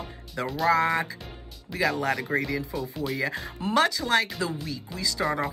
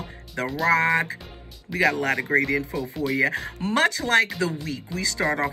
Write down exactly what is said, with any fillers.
The Rock. We got a lot of great info for you. Much like the week, we start off